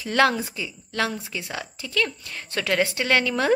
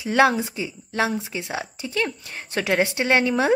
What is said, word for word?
Lungs के lungs के साथ, ठीक है। सो टेरेस्ट्रियल एनिमल